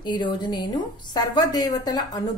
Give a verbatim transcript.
ఈ రోజు నేను సర్వదేవతల అను